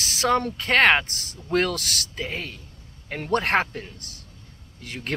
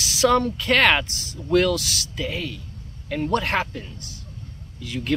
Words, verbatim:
Some cats will stay. And what happens is you give